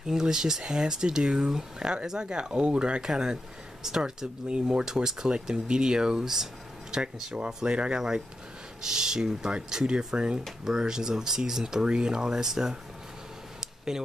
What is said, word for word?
English just has to do. As I got older, I kind of started to lean more towards collecting videos, which I can show off later. I got like, shoot, like two different versions of season three and all that stuff.